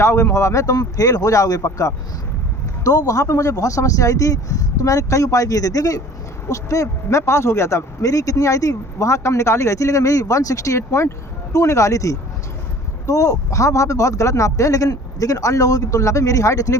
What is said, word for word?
उड़ाओगे हवा में तुम फेल हो जाओगे पक्का। तो वहाँ पे मुझे बहुत समस्या आई थी, तो मैंने कई उपाय किए थे। देखिए उस पर मैं पास हो गया था, मेरी कितनी आई थी वहाँ कम निकाली गई थी, लेकिन मेरी one sixty eight point two निकाली थी। तो हाँ वहाँ पे बहुत गलत नापते हैं, लेकिन लेकिन अन्य लोगों की तुलना पे मेरी हाइट इतनी